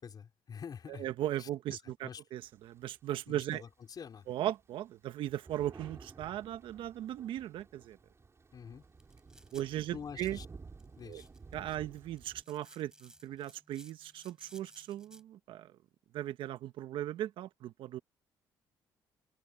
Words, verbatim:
Pois é. É bom, é bom que Pois isso é, nunca mas aconteça, não é? Mas, mas, mas mas é, pode acontecer, não é? pode, pode. Da- E da forma como o mundo está, nada, nada me admira, não é? Quer dizer, Uhum. hoje a gente Não vê, achas diz. há há indivíduos que estão à frente de determinados países que são pessoas que são, pá, devem ter algum problema mental, porque não pode,